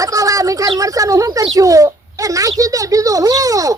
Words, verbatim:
તો મીઠા મરચાનું શું કરશું એ નાખી દે બીજું હું